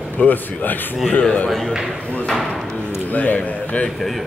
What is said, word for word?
pussy, like for yeah, real. Like, like you a pussy. Yeah, like J K, yeah.